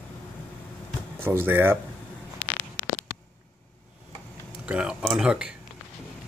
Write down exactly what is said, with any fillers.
Close the app. I'm going to unhook